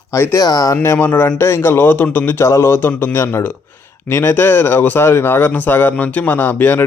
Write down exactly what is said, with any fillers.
అయితే అన్న ఏమన్నాడు అంటే ఇంకా లోతు ఉంటుంది, చాలా లోతు ఉంటుంది అన్నాడు. నేనైతే ఒకసారి నాగార్జున సాగర్ నుంచి మన బిఎన్